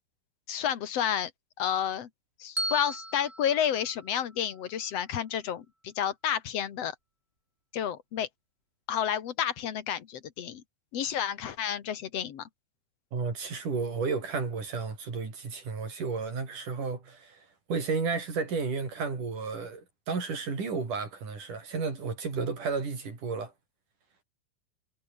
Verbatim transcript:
算不算呃，不知道该归类为什么样的电影，我就喜欢看这种比较大片的这种美好莱坞大片的感觉的电影。你喜欢看这些电影吗？哦，其实我我有看过像《速度与激情》，我记得我那个时候，我以前应该是在电影院看过，当时是六吧，可能是，现在我记不得都拍到第几部了。